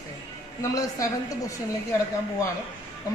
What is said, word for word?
നമ്മൾ സെവൻത്ത് പൊസിഷനിലേക്ക് കിടക്കാൻ പോവാണ്.